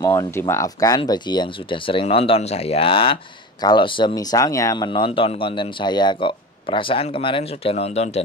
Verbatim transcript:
Mohon dimaafkan bagi yang sudah sering nonton saya. Kalau semisalnya menonton konten saya kok perasaan kemarin sudah nonton dan